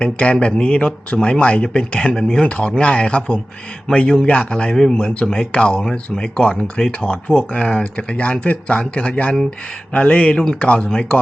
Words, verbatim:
เป็นแกนแบบนี้รถสมัยใหม่จะเป็นแกนแบบนี้มันถอดง่ายครับผมไม่ยุ่งยากอะไรไม่เหมือนสมัยเก่านะสมัยก่อนเคยถอดพวกจักรยานเฟสสันจักรยานลาเล่รุ่นเก่าสมัยก่อน